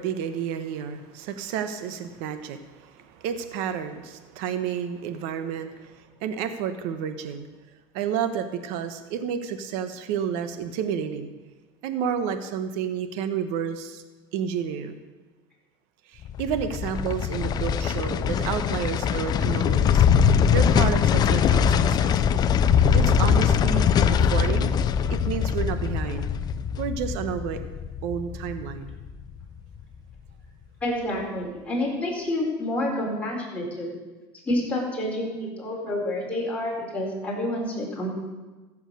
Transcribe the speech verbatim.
Big idea here. Success isn't magic. It's patterns, timing, environment, and effort converging. I love that because it makes success feel less intimidating and more like something you can reverse engineer. Even examples in the book show that outliers are acknowledged. They're part of the process. It's honestly rewarding. It means we're not behind. We're just on our way, own timeline. Exactly. And it makes you more compassionate too. You stop judging people for where they are because everyone's become